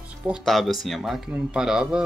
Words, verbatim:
suportável, assim, a máquina não parava